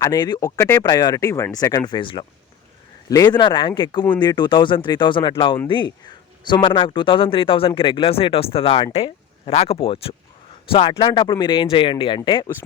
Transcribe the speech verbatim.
అనేది ఒక్కటే ప్రయారిటీ ఇవ్వండి సెకండ్ ఫేజ్లో. లేదు నా ర్యాంక్ ఎక్కువ ఉంది, టూ థౌజండ్ త్రీ థౌజండ్ అట్లా ఉంది, సో మరి నాకు టూ థౌజండ్ త్రీ థౌజండ్కి రెగ్యులర్ సీట్ వస్తుందా అంటే రాకపోవచ్చు. సో అట్లాంటప్పుడు మీరు ఏం చేయండి అంటే